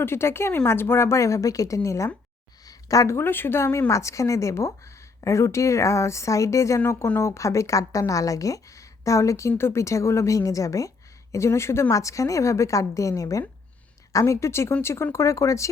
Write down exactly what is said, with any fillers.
রুটিটাকে আমি মাঝ বরাবর এভাবে কেটে নিলাম। কাটগুলো শুধু আমি মাঝখানে দেব, রুটির সাইডে যেন কোনোভাবে কাটটা না লাগে, তাহলে কিন্তু পিঠাগুলো ভেঙে যাবে। এজন্য শুধু মাঝখানে এভাবে কাট দিয়ে নেবেন। আমি একটু চিকন চিকন করে করেছি,